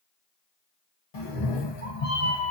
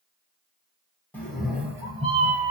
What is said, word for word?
(no speech)